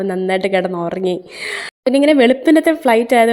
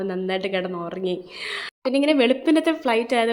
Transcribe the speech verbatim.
നന്നായിട്ട് കിടന്നുറങ്ങി. പിന്നെ ഇങ്ങനെ വെളുപ്പിനത്തെ ഫ്ലൈറ്റ് ആയത്